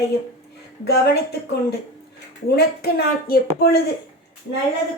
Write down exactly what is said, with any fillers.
கவனித்துக் கொண்டு உனக்கு நான் எப்பொழுது நல்லது